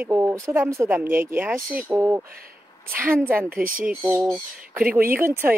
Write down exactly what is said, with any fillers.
하시고 소담소담 얘기하시고 차 한잔 드시고, 그리고 이 근처에